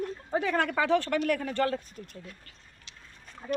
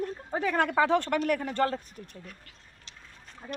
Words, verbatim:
ওই তো এখানে আগে পা ধোও, সবাই মিলে এখানে জল রাখছি তুই চাইবে।